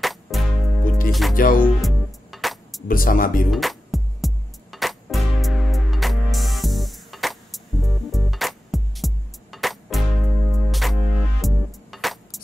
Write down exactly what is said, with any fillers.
putih hijau bersama biru.